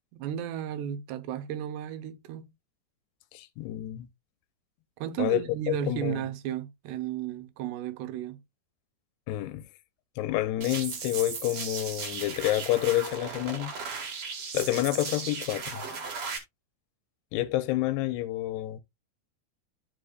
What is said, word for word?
Anda al tatuaje nomás y listo. Mm, ¿Cuántas Más de veces has ido tratar al como... gimnasio en como de corrido? mm, Normalmente voy como de tres a cuatro veces a la semana. La semana pasada fui cuatro. Y esta semana llevo